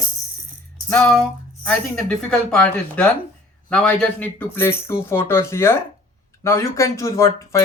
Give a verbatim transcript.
Now I think the difficult part is done. Now I just need to place two photos here. Now you can choose what